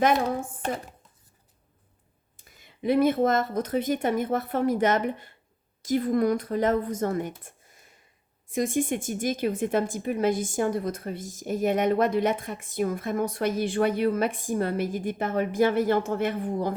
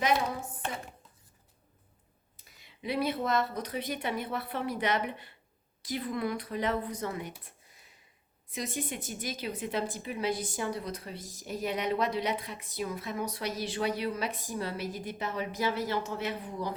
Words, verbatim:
Balance. Le miroir, votre vie est un miroir formidable qui vous montre là où vous en êtes. C'est aussi cette idée que vous êtes un petit peu le magicien de votre vie. Et il y a la loi de l'attraction. Vraiment, soyez joyeux au maximum. Ayez des paroles bienveillantes envers vous, envers